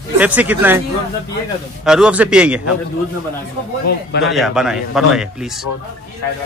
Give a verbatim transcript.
Pepsi कितना है? रूह अफ़ज़ा पिएंगे? दूध में बना के बनाइए, बनवाइए प्लीज।